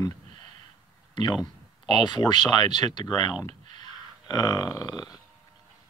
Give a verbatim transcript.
you know, all four sides hit the ground. Uh,